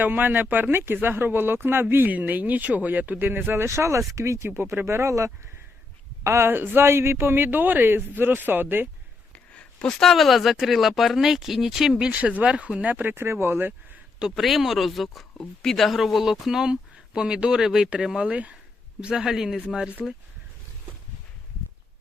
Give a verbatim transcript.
У мене парник із агроволокна вільний, нічого я туди не залишала, з квітів поприбирала. А зайві помідори з розсади поставила, закрила парник і нічим більше зверху не прикривали. То приморозок під агроволокном помідори витримали, взагалі не змерзли.